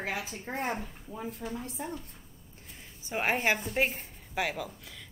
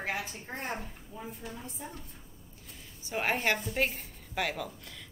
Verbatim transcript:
We're going to grab one for myself. So I have the big Bible.